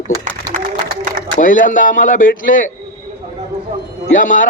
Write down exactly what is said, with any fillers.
पहिल्यांदा आम्हाला भेटले या महाराष्ट्र